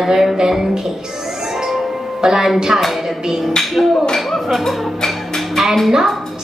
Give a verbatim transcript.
Never been cased. Well, I'm tired of being pure and not